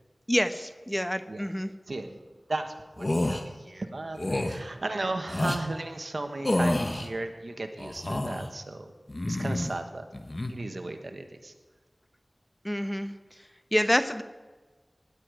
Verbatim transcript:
Yes. Yeah. I, Yeah, hmm fifth. That's what we have in here. But I don't know, uh, living so many times in here, you get used to that. So it's kind of sad, but it is the way that it is. hmm Yeah. That's